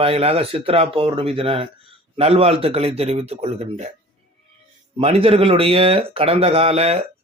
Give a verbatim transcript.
வாயிலாக சித்ரா பௌர்ணமி தின நல்வாழ்த்துக்களை தெரிவித்துக் கொள்கின்றேன். மனிதர்களுடைய கடந்த கால